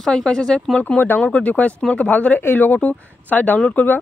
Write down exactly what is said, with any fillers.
চাই পাইছে যে তোমালোকে মই ডাঙৰ কৰি দেখুৱাইছোঁ। তোমালোকে ভালদৰে এই লগটো চাই ডাউনলোড কৰিবা।